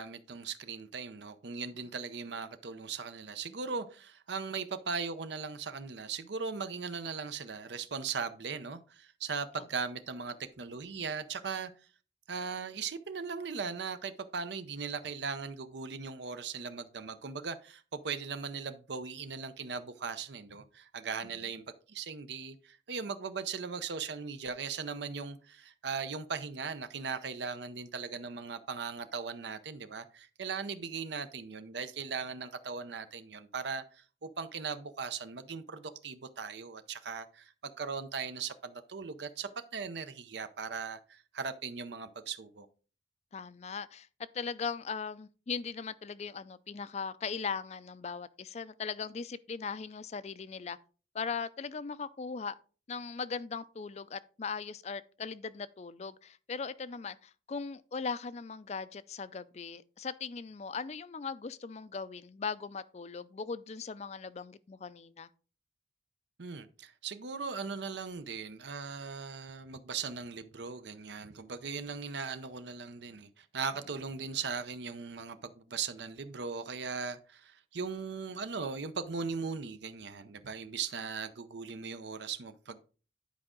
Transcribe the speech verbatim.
gamit nung screen time 'no, kung yun din talaga yung makakatulong sa kanila. Siguro ang maipapayo ko na lang sa kanila, siguro maging ano na lang sila, responsable 'no, sa paggamit ng mga teknolohiya. Tsaka, ah, isipin na lang nila na kahit papaano hindi nila kailangan gugulin yung oras nila magdamag. Kumbaga, pupuwede naman nila bawiin na lang kinabukasan, eh 'no. Agahan nila yung paggising 'di ayun magbabad sila mag-social media kaysa naman yung, ah, yung pahinga na kinakailangan din talaga ng mga pangangatawan natin, 'di ba? Kailangan ibigay natin 'yun dahil kailangan ng katawan natin 'yun para upang kinabukasan maging produktibo tayo at saka magkaroon tayo ng sapat na tulog at sapat na enerhiya para harapin yung mga pagsubok. Tama. At talagang, um, yun din naman talaga yung ano, pinakakailangan ng bawat isa na talagang disiplinahin yung sarili nila para talagang makakuha ng magandang tulog at maayos at kalidad na tulog. Pero ito naman, kung wala ka namang gadget sa gabi, sa tingin mo, ano yung mga gusto mong gawin bago matulog bukod dun sa mga nabanggit mo kanina? Hmm, siguro ano na lang din, ah, magbasa ng libro ganyan. Kumbaga yun ang inaano ko na lang din, eh. Nakakatulong din sa akin yung mga pagbabasa ng libro o kaya yung ano, yung pagmuni-muni ganyan, 'di ba? Imbes na gugulin mo yung oras mo 'pag